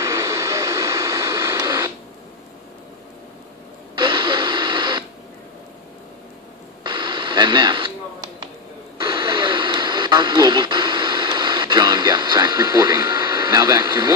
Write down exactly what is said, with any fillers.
And now, our global John Gapsack reporting. Now back to more.